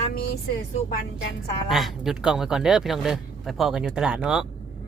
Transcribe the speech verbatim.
มีสื่อสุบันจันทร์สาราหยุดกล้องไปก่อนเด้อพี่น้องเด้อไปพอกันอยู่ตลาดเนาะ